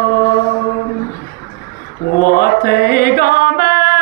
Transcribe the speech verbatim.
我推高门。